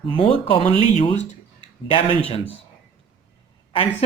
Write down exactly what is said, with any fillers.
more commonly used dimensions. And